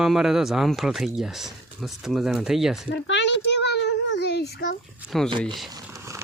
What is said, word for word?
અમારે તો જામફળ થઈ ગયા છે, મસ્ત મજાના થઈ ગયા છે. પાણી પીવામાં શું જોઈશ? શું જોઈશ?